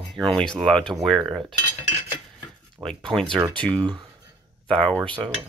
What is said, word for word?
you're only allowed to wear at like zero point zero two thou or so.